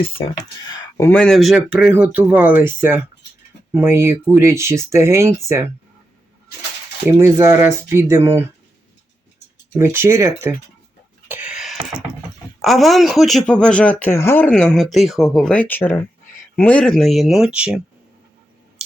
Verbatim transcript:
У мене вже приготувалися мої курячі стегенця. І ми зараз підемо вечеряти. А вам хочу побажати гарного, тихого вечора, мирної ночі.